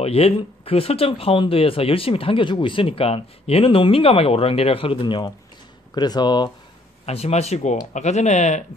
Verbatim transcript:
얘 그 설정 파운드에서 열심히 당겨주고 있으니까 얘는 너무 민감하게 오르락내리락 하거든요. 그래서 안심하시고, 아까 전에